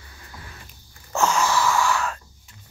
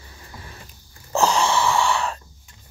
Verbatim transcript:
(no speech)